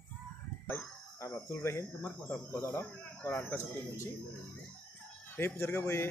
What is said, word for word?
I'm Abdul Rahim from Kodada, Koran City నుంచి రేపు జరగబోయే